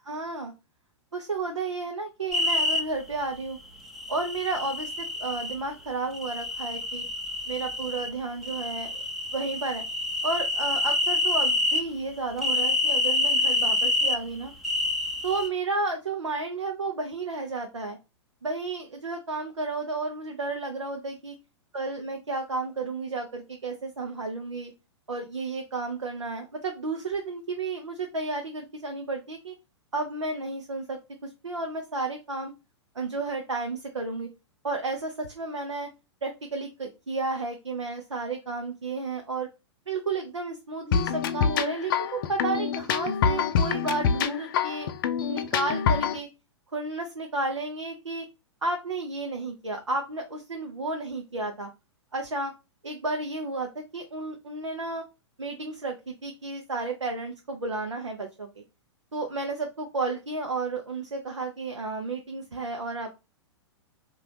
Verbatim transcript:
हाँ, उससे होता ये है ना कि मैं अगर घर पे आ रही हूँ और मेरा ऑब्वियसली अ, दिमाग ख़राब हुआ रखा है कि मेरा पूरा ध्यान जो है वहीं पर है। और अ, अक्सर तो अभी ये ज़्यादा हो रहा है कि अगर मैं घर वापस भी आ गई ना, तो मेरा जो माइंड है वो वहीं रह जाता है। वहीं जो है काम कर रहा होता है और मुझे डर लग रहा होता है कि कल मैं क्या काम करूँगी जाकर के, कैसे सँभालूँगी और ये-ये काम करना है। मतलब दूसरे दिन की भी मुझे तैयारी करके जानी पड़ती है कि अब मैं नहीं सुन सकती कुछ भी और मैं सारे काम अ, जो है टाइम से करूँगी। और ऐसा सच में मैंने प्रैक्टिकली क किया है कि मैंने सारे काम किए हैं और बिल्कुल एकदम स्मूथली सब काम हो रहे हैं, लेकिन वो पता नहीं कहाँ से कोई बात ढूँढ के निकाल कर के खुन्नस निकालेंगे कि आपने ये नहीं किया, आपने उस दिन वो नहीं किया था। अच्छा, एक बार ये हुआ था कि उन उनने ना मीटिंग्स रखी थी कि सारे पेरेंट्स को बुलाना है बच्चों के। तो मैंने सबको कॉल किया और उनसे कहा कि अ, मीटिंग्स है और आप